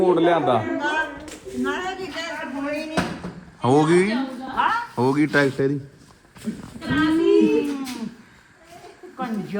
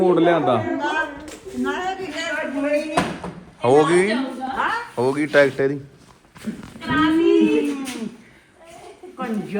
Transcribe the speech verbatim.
ਮੋੜ ਲਿਆਂਦਾ ਹੋ ਗਈ ਹੋ ਗਈ ਟੈਕਸ ਤੇਰੀ